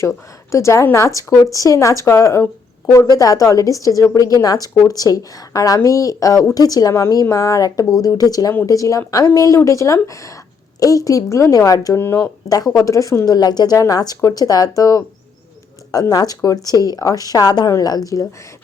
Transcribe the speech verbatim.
তো যারা নাচ করছে, নাচ করবে তারা তো অলরেডি স্টেজের উপরে গিয়ে নাচ করছেই। আর আমি উঠেছিলাম, আমি মা আর একটা বৌদি উঠেছিলাম উঠেছিলাম আমি মেনলি উঠেছিলাম এই ক্লিপগুলো নেওয়ার জন্য। দেখো কতটা সুন্দর লাগছে, যারা নাচ করছে তারা তো নাচ করছেই, অসাধারণ লাগছিল।